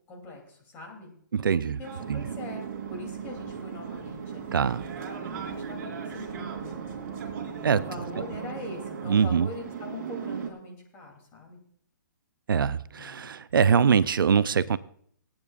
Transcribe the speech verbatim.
complexo, sabe. Entendi, E eu não sim. dei certo, por isso que a gente foi novamente. Tá. Realmente não aconteceu igual. É, O t valor era esse, então o valor uhum. eles estavam cobrando realmente caro, sabe. É. É, realmente eu não sei como